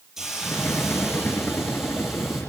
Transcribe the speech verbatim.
(no speech)